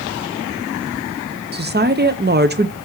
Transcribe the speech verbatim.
Society at large would